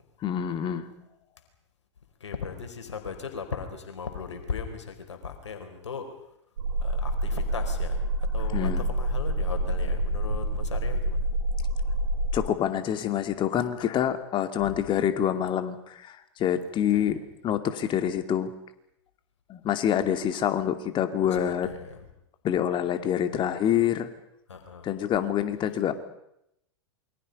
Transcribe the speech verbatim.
Hmm. Oke, berarti sisa budget delapan ratus lima puluh ribu yang bisa kita pakai untuk uh, aktivitas ya, atau hmm. atau kemahalan di hotelnya. Menurut Mas Arya gimana? Cukupan aja sih Mas, itu kan kita uh, cuma tiga hari dua malam, jadi nutup sih dari situ. Masih ada sisa untuk kita buat beli oleh-oleh di hari terakhir, uh-uh. dan juga mungkin kita juga